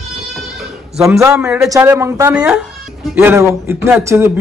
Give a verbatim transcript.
जमजम मेरे चाले मांगता नहीं है। ये देखो इतने अच्छे से